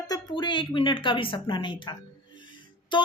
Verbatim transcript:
तो पूरे एक मिनट का भी सपना नहीं था। तो